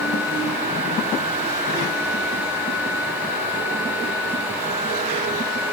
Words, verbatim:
(no speech)